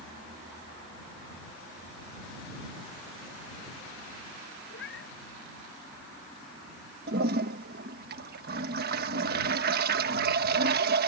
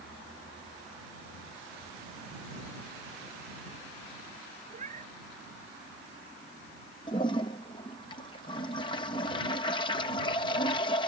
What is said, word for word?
(no speech)